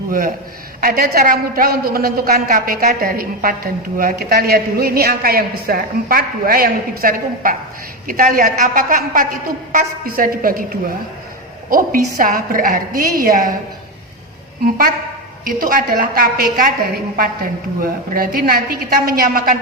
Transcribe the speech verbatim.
dua. Ada cara mudah untuk menentukan K P K dari empat dan dua. Kita lihat dulu, ini angka yang besar, empat, dua, yang lebih besar itu empat. Kita lihat apakah empat itu pas bisa dibagi dua. Oh bisa, berarti ya empat itu adalah K P K dari empat dan dua. Berarti nanti kita menyamakan